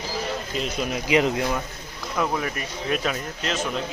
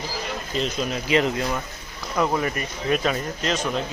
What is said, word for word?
તેરસો ને અગિયાર રૂપિયામાં આ ક્વોલિટી વેચાણી છે તેરસો ને